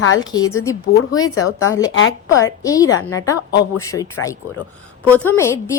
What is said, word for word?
ঝাল খেয়ে যদি বোর হয়ে যাও তাহলে একবার এই রান্নাটা অবশ্যই ট্রাই করো। প্রথমে